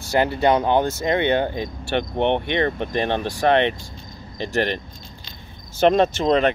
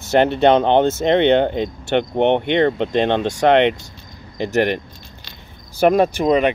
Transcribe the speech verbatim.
Sanded down all this area, it took well here, but then on the sides, it didn't. So I'm not too worried. Like